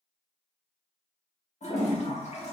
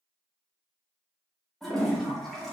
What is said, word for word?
(no speech)